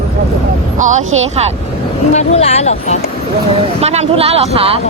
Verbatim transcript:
อ๋อโอเคค่ะมาธุระเหรอคะมาทำธุระเหรอคะ